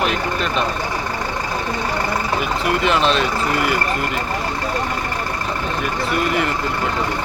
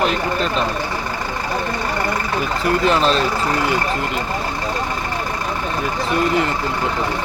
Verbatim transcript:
ഈ കുട്ടേട്ടാണ് യെച്ചൂരിയാണ് അത് യെച്ചൂരി യെച്ചൂരി യെച്ചൂരി ഇനത്തിൽപ്പെട്ടത്.